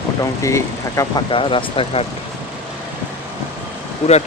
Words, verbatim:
মোটামুটি ঢাকা ফাঁকা, রাস্তাঘাট পুরা